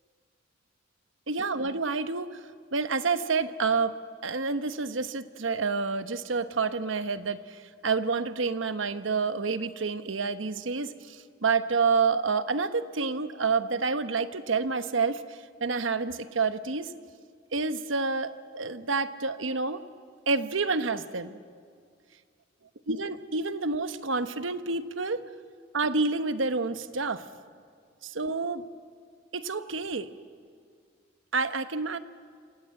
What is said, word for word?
Yeah, what do I do? Well, as I said, uh, and then this was just a th- uh, just a thought in my head that I would want to train my mind the way we train A I these days. But uh, uh, another thing uh, that I would like to tell myself when I have insecurities is uh, that uh, you know everyone has them. Even even the most confident people are dealing with their own stuff. So it's okay. I I can man.